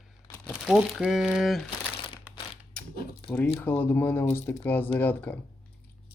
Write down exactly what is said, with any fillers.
А поки приїхала до мене ось така зарядка.